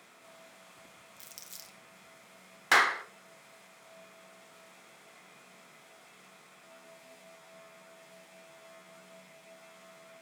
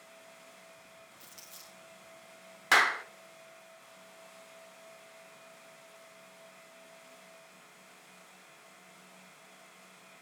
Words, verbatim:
(no speech)